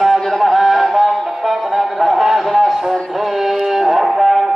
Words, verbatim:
नमः